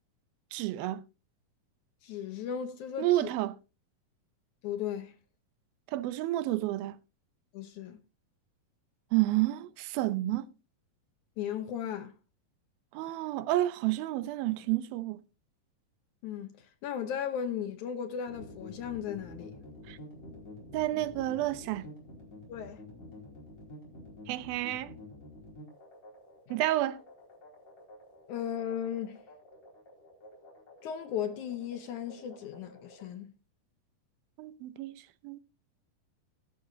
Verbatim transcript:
纸、纸是用，就说纸木头，不对，它不是木头做的。不是嗯，粉吗？棉花。哦，哎，好像我在哪儿听说过。嗯，那我再问你，中国最大的佛像在哪里？在那个乐山。对，嘿嘿，你再问。嗯，中国第一山是指哪个山？中国第一山，